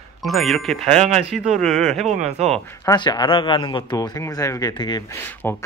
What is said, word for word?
항상 이렇게 다양한 시도를 해보면서 하나씩 알아가는 것도 생물사육에 되게 어,